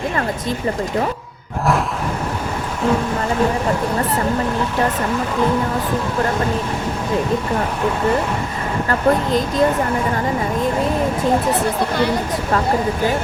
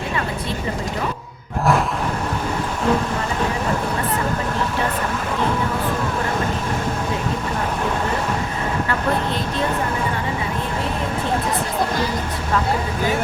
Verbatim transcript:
நாங்கள் ஜீப்பில் போயிட்டோம். மலை மேலே பார்த்திங்கன்னா செம்ம நீட்டாக செம்ம க்ளீனாக சூப்பராக பண்ணிட்டு இருக்க இருக்குது. நான் போய் எயிட் இயர்ஸ் ஆனதுனால நிறையவே சேஞ்சஸ் இருந்துச்சு பார்க்குறதுக்கு.